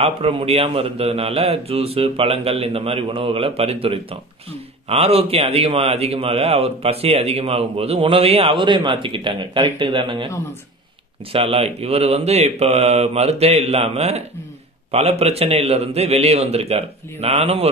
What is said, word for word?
சாப்பிட முடியாம இருந்ததுனால ஜூஸ் பழங்கள் இந்த மாதிரி உணவுகளை பரிந்துரைத்தோம். ஆரோக்கியம் அதிகமாக அதிகமாக அவர் பசி அதிகமாகும் போது உணவையும் அவரே மாத்திக்கிட்டாங்க. கரெக்டு தானங்க? இன்ஷால்லா இவர் வந்து இப்ப மருந்தே இல்லாம பல பிரச்சனையில இருந்து வெளியே வந்திருக்காரு. நானும்